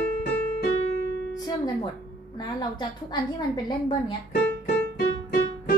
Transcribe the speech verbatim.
เชื่อมกันหมดนะเราจะทุกอันที่มันเป็นเล่นเบิ้ลเงี้ย